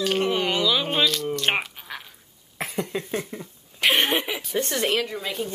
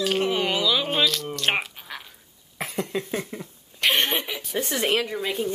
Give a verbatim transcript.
This is Andrew making